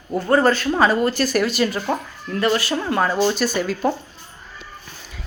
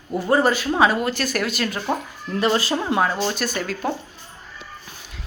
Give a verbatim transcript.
ஒவ்வொரு வருஷமும் அனுபவித்து சேவிச்சுட்டு இருக்கோம். இந்த வருஷமும் நம்ம அனுபவித்து சேவிப்போம்.